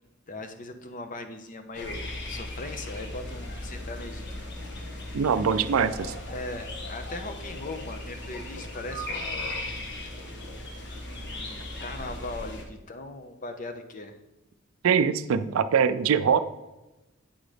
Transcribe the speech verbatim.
Às vezes eu tô numa vibezinha meio sofrência, aí bota um sertanejinho. Não, bom demais. Assim. É, até rock and roll, mano. Minha playlist parece um, um carnaval ali, de tão variado que é. É isso, até de rock.